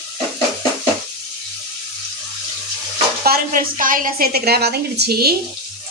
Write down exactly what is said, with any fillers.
பாருங்க ஃப்ரெண்ட்ஸ், காயெல்லாம் சேர்த்துக்கிறேன். வதங்கிடுச்சு.